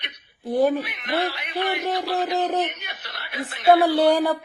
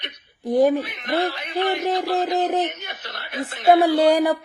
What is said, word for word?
ఏమి రే రే రే రే రే రే ఇష్టం లేన